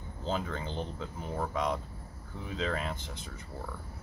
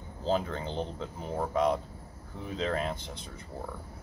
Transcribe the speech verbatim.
wondering a little bit more about who their ancestors were.